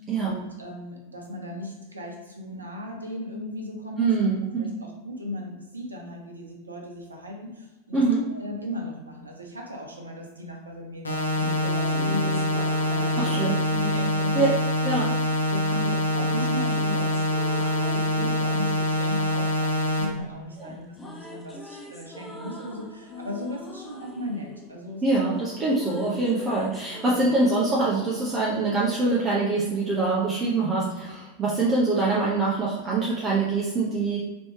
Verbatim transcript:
Ja. Und, ähm, dass man da nicht gleich zu nah denen irgendwie so kommt. Das Mhm, finde ich mhm. auch gut und man sieht dann halt, wie die si Leute sich verhalten und das kann Mhm. man ja dann immer noch machen. Also, ich hatte auch schon mal, dass die Nachbarin mir im Urlaub irgendwie Witze gemacht hat oder Ach so, schön. wo ich denke: Ja, „Okay, ja. so kann man jetzt auch nicht mehr so erziehen. Ich will mich auch nicht so streng auch ne, auch nicht sagen, du musst mir sofort was, äh, schenken müssen oder so. Aber so was ist schon auch mal nett. Also, finde Ja, ich das klingt so, auf jeden Fall. Was sind denn sonst noch also, das ist ein 'ne ganz schöne kleine Geste, die du da beschrieben hast. Was sind denn so deiner Meinung nach noch andere kleine Gesten, die